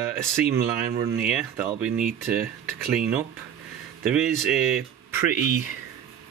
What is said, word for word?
a seam line running here that'll be need to, to clean up. There is a pretty